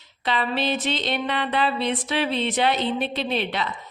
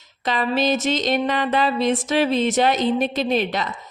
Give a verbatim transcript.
ਕਾਮੇ ਜੀ ਇਹਨਾਂ ਦਾ ਵਿਜ਼ਟਰ ਵੀਜ਼ਾ ਇਨ ਕੈਨੇਡਾ।